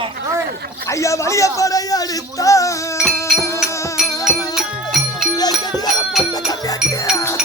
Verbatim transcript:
ஐயா வலிய படைய அடித்த